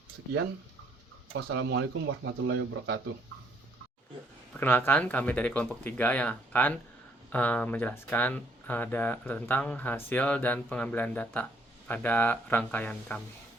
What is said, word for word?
Sekian, wassalamualaikum warahmatullahi wabarakatuh. Perkenalkan, kami dari kelompok tiga yang akan uh, menjelaskan ada tentang hasil dan pengambilan data pada rangkaian kami.